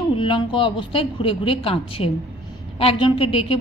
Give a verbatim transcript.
উল্লঙ্গ অবস্থায় ঘুরে ঘুরে কাঁদছে। একজনকে ডেকে